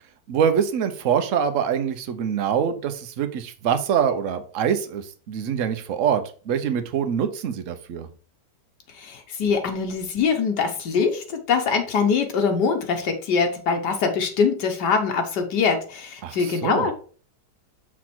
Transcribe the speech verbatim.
Woher wissen denn Forscher aber eigentlich so genau, dass es wirklich Wasser oder Eis ist? Die sind ja nicht vor Ort. Welche Methoden nutzen sie dafür? Sie analysieren das Licht, das ein Planet oder Mond reflektiert, weil Wasser bestimmte Farben absorbiert. Ach Für so. genauer